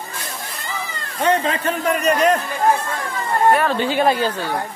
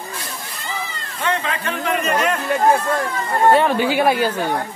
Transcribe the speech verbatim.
यार बेसी के लागि আছে